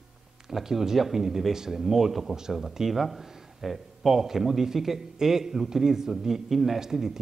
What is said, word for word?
La chirurgia quindi deve essere molto conservativa, eh, poche modifiche e l'utilizzo di innesti di tipo